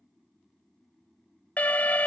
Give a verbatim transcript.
(no speech)